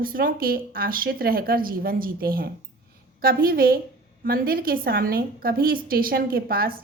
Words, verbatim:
दूसरों के आश्रित रहकर जीवन जीते हैं। कभी वे मंदिर के सामने, कभी स्टेशन के पास